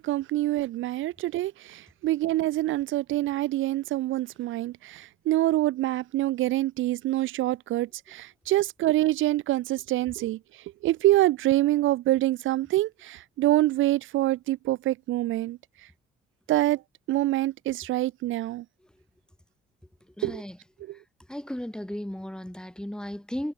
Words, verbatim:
Company you admire today began as an uncertain idea in someone's mind. No roadmap, no guarantees, no shortcuts, just courage and consistency. If you are dreaming of building something, don't wait for the perfect moment. That moment is right now. Right. I couldn't agree more on that. You know, I think